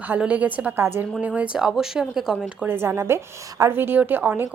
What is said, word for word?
ভালো লেগেছে বা কাজের মনে হয়েছে অবশ্যই আমাকে কমেন্ট করে জানাবে। আর ভিডিওটি অনেক